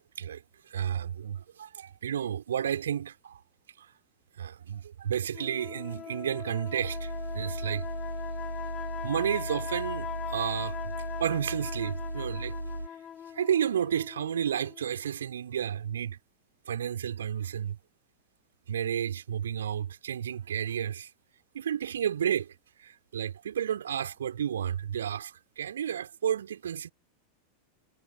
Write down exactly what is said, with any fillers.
Like, um, you know, what I think basically in Indian context is like money is often uh, permission slave. You know, like I think you've noticed how many life choices in India need financial permission, marriage, moving out, changing careers, even taking a break. Like people don't ask what you want; they ask, "Can you afford the consequences?"